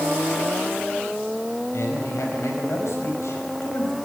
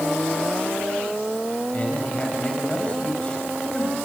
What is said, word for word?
And then he had to make another speech